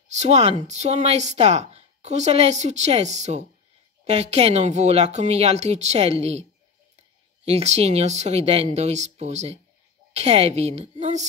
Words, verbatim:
Swan, Sua Maestà, cosa le è successo? Perché non vola come gli altri uccelli?» Il cigno, sorridendo, rispose: «Kevin, non